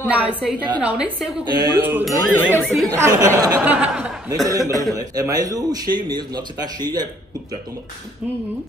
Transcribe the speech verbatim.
Não, isso aí tá que não. Eu nem sei o que eu como por último. Não, eu esqueci. Nem tô lembrando, né? É mais o cheio mesmo. Na hora que você tá cheio, já, já toma. Uhum.